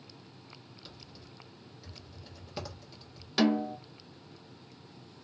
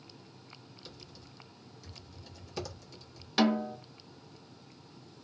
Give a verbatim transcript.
(no speech)